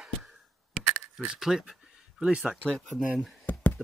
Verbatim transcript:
There is a clip, release that clip, and then